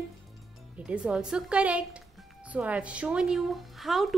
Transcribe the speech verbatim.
It is also correct. So I have shown you how to